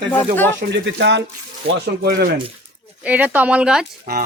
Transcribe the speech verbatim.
যদি ওয়াশরুম যেতে চান ওয়াশরুম করে নেবেন। এটা তমাল গাছ।